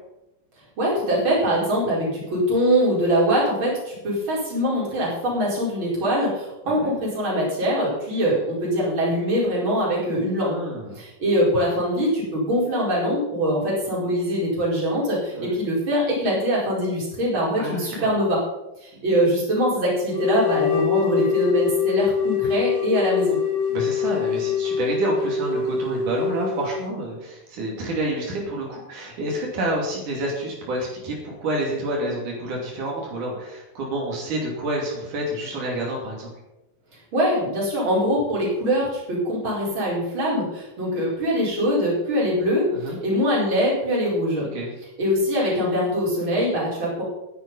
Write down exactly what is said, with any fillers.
Ouais, tout à fait. Par exemple, avec du coton ou de la ouate, en fait, tu peux facilement montrer la formation d'une étoile en Mhm. compressant la matière, puis euh, on peut dire l'allumer vraiment avec euh, une lampe. Ah, Et euh, pour la fin de vie, tu peux gonfler un ballon pour euh, en fait symboliser une étoile géante et puis le faire éclater afin d'illustrer bah, en fait ah, une d'accord. supernova. Et euh, justement, ces activités-là, bah, elles vont rendre les phénomènes stellaires concrets et à la maison. Bah, c'est ça, mais c'est une super idée en plus, hein, le coton et le ballon là, franchement, heu, c'est très bien illustré pour le coup. Et est-ce que tu as aussi des astuces pour expliquer pourquoi les étoiles, elles ont des couleurs différentes? Ou alors comment on sait de quoi elles sont faites juste en les regardant par exemple? Ouais, bien sûr. En gros, pour les couleurs, tu peux comparer ça à une flamme. Donc, heu, plus elle est chaude, plus elle est bleue Mmh. et moins elle l'est, plus elle est rouge. OK. Et aussi avec un verre d'eau au soleil, bah, tu vas